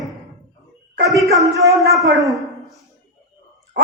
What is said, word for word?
कभी कमजोर ना पड़ूं